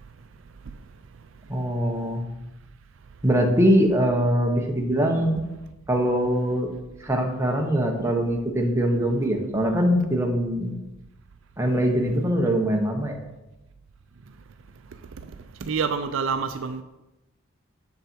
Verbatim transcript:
Oh, berarti eh, bisa dibilang kalau sekarang-sekarang nggak terlalu ngikutin film zombie ya? Soalnya kan film I'm Legend itu kan udah lumayan lama ya. Iya bang, udah lama sih bang.